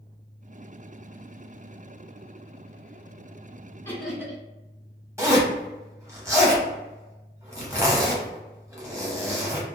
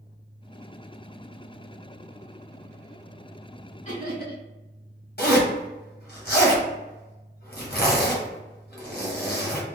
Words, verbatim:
(no speech)